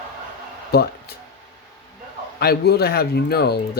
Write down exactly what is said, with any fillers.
But I will to have you know